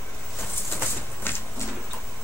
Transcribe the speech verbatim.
(no speech)